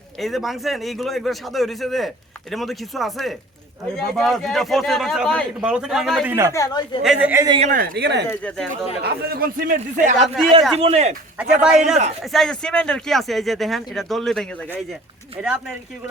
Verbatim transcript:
এই যে ভাঙছেন এইগুলো একবার সাদা হইছে যে এর মধ্যে কিছু আছে এই বাবা যেটা ফোর্সের বাচ্চা আপনি একটু ভালো থেকে ভাঙা দিই না এই যে এই যে এখানে এখানে আপনি যখন সিমেন্ট দিছে হাত দিয়ে জীবনে আচ্ছা ভাই এটা এই যে সিমেন্টের কি আছে এই যে দেখেন এটা দললে ভেঙে যায় এই যে এটা আপনার কি